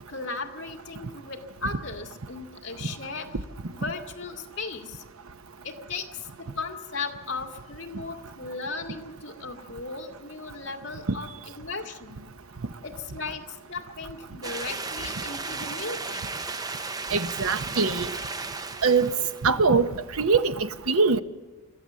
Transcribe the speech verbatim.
collaborating with others in a shared virtual space. It takes the concept of remote learning to a whole new level of immersion. It's like stepping directly into the meeting. Exactly. It's about creating experience